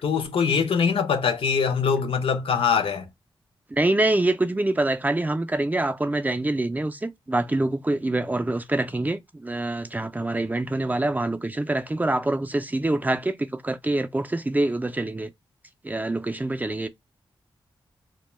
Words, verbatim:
तो उसको ये तो नहीं ना पता कि हम लोग मतलब कहाँ आ रहे हैं। नहीं नहीं, ये कुछ भी नहीं पता है, खाली हम करेंगे, आप और मैं जाएंगे लेने उससे, बाकी लोगों को इवे- और उस पे रखेंगे, अ, जहाँ पे हमारा इवेंट होने वाला है वहाँ लोकेशन पे रखेंगे, और आप और उसे सीधे उठा के पिकअप करके एयरपोर्ट से सीधे उधर चलेंगे, लोकेशन पे चलेंगे।